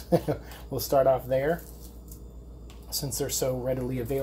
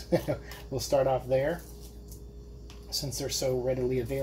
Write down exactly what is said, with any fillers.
we'll start off there since they're so readily available.